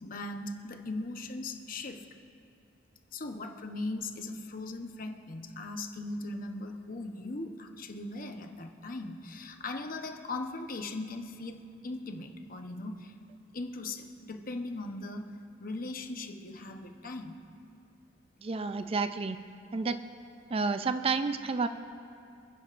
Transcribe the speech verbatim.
and the emotions shift. So, what remains is a frozen fragment asking you to remember who you actually were at that time. And you know that confrontation can feel intimate or you know intrusive depending on the relationship you have with time. Yeah, exactly. And that uh, sometimes I wonder